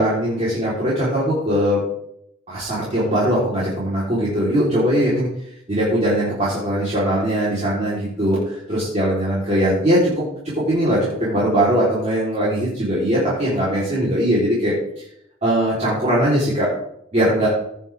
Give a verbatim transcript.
Planning ke Singapura contoh aku ke pasar Tiong Bahru, aku ngajak temen aku gitu, "Yuk coba yuk ini." Jadi aku jalan-jalan ke pasar tradisionalnya di sana gitu, terus jalan-jalan ke yang ya cukup cukup inilah, cukup yang baru-baru atau enggak yang lagi hits juga iya, tapi yang nggak mainstream juga iya. Jadi kayak, eee, campuran aja sih, Kak, biar nggak